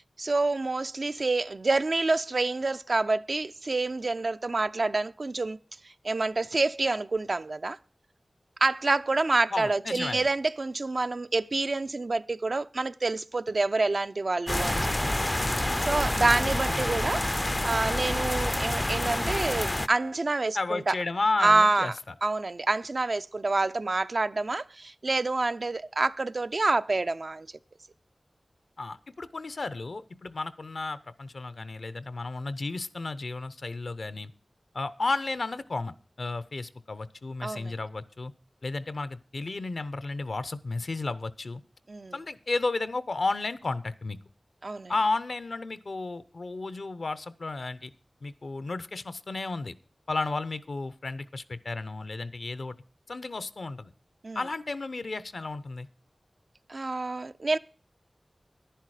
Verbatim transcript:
So, mostly సే జర్నీలో strangers కాబట్టి same జెండర్‌తో మాట్లాడడానికి కొంచెం ఏమంటారు సేఫ్టీ అనుకుంటాం గదా! అట్లా కూడా అవును. మాట్లాడొచ్చు. నిజమే అది. లేదంటే కొంచెం మనం అపియరెన్స్‌ని బట్టి కూడా మనకు తెలిసిపోతది ఎవరు ఎలాంటి వాళ్ళు అని చెప్పి. సో, దాన్ని బట్టి గూడా ఆహ్, నేను ఏ ఏంటంటే అంచనా అవాయిడ్ వేసుకుంటా. చేయడమా ఆ! అనేది చేస్తా. అవునండి. అంచనా వేసుకుంటా. వాళ్ళతో మాట్లాడడమా? లేదు అంటే అక్కడితోటి ఆపేయడమా అని చెప్పేసి. ఆ! ఇప్పుడు కొన్ని సార్లు ఇప్పుడు మనకున్న ప్రపంచంలో గాని, లేదంటే మనం ఉన్న జీవిస్తున్న జీవన శైలిలో గాని ఆహ్, ఆన్‌లైన్ అన్నది కామన్. ఆహ్, ఫేస్‌బుక్ అవ్వచ్చు, మెసెంజర్ అవునండి. అవ్వచ్చు, లేదంటే మనకు తెలియని నంబర్‌ల నుండి వాట్సాప్ మెసేజ్‌లు అవ్వచ్చు. హ్మ్. సంథింగ్ ఏదో విధంగా ఒక ఆన్‌లైన్ కాంటాక్ట్ మీకు. ఆ అవునండి. ఆన్‌లైన్ నుండి మీకు రోజు వాట్సాప్‌లో ఏంటి మీకు నోటిఫికేషన్ వస్తూనే ఉంది. పలానా వాళ్ళు మీకు ఫ్రెండ్ రిక్వెస్ట్ పెట్టారనో, లేదంటే ఏదో ఒకటి సంథింగ్ వస్తూ ఉంటది. హ్మ్. అలాంటి టైంలో మీ రియాక్షన్ ఎలా ఉంటుంది? ఆహ్, నేను